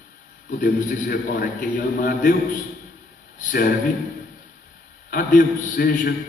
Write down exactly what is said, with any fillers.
Podemos dizer, ora, quem ama a Deus, serve a Deus, seja